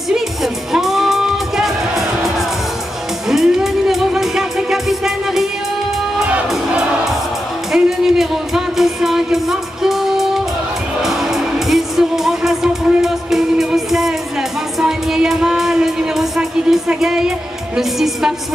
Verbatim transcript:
Suite, Franck. Le numéro vingt-quatre, Capitaine Rio. Et le numéro vingt-cinq, Marteau. Ils seront remplaçants pour le L O S C, le numéro seize, Vincent Nyeyama, le numéro cinq, Idriss Agaï, le six, Paps